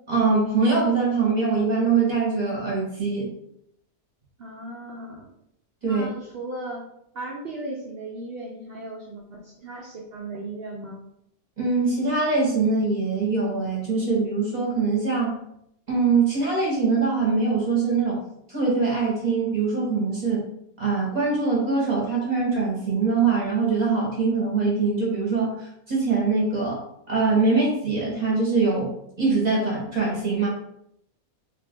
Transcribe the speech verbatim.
嗯，朋友不在旁边，我一般都会戴着耳机。啊，那对。除了 R and B 类型的音乐，你还有什么其他喜欢的音乐吗？嗯，其他类型的也有哎，就是比如说可能像，嗯，其他类型的倒还没有说是那种特别特别爱听，比如说可能是啊、关注的歌手他突然转型的话，然后觉得好听可能会听，就比如说之前那个呃梅梅姐她就是有一直在转转型嘛。